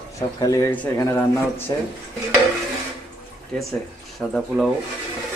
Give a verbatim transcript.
সব খালি হয়ে গেছে, এখানে রান্না হচ্ছে, ঠিক আছে, সাদা পোলাও।